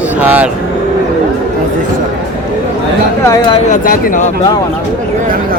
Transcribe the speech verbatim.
ষাট জাতি না